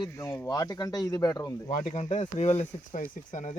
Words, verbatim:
వాటికంటే ఇది బెటర్ ఉంది. వాటికంటే శ్రీవల్లి సిక్స్ ఫైవ్ సిక్స్ అనేది